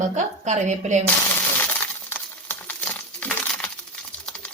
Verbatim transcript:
നമുക്ക് കറിവേപ്പിലയും